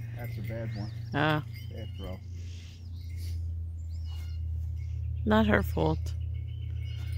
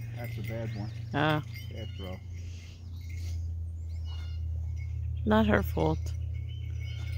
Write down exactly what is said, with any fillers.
That's a bad one. Ah. That's rough. Not her fault.